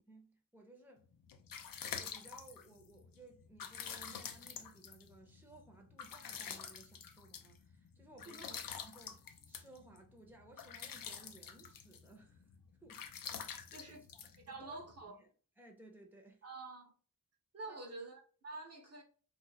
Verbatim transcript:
嗯，我就是我比较我我就你这个那种比较这个奢华度假上的这个享受嘛啊，就是我不喜欢享受奢华度假，我喜欢一种原始的，就是比较 local。哎，对对对。啊、呃，那我觉得迈阿密可以